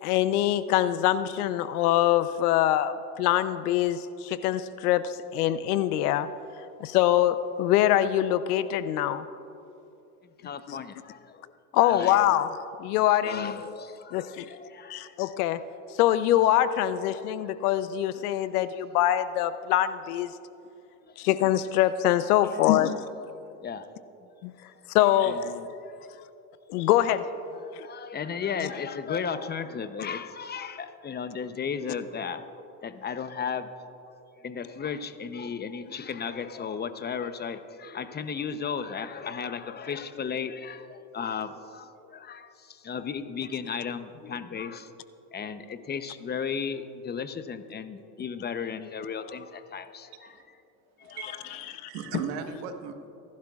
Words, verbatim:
any consumption of uh, plant-based chicken strips in India. So where are you located now? California. Oh, wow. You are in this. Okay. So you are transitioning because you say that you buy the plant-based chicken strips and so forth. Yeah. So go ahead. And then, yeah, it's, it's a great alternative. It's, you know, there's days of that that I don't have in the fridge any any chicken nuggets or whatsoever, so I, I tend to use those. I have, I have like a fish fillet, uh, a vegan item, plant-based, and it tastes very delicious and, and even better than the real things at times. Matt, what,